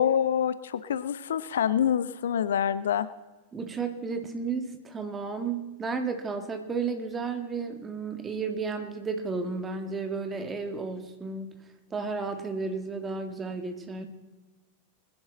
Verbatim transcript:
Oo, çok hızlısın sen de hızlısın mezarda. Uçak biletimiz tamam. Nerede kalsak böyle güzel bir mm, Airbnb'de kalalım bence. Böyle ev olsun. Daha rahat ederiz ve daha güzel geçer.